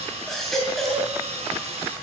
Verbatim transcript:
(no speech)